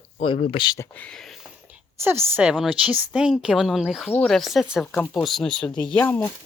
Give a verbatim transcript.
Ой, вибачте. Це все, воно чистеньке, воно не хворе, все це в компостну сюди яму.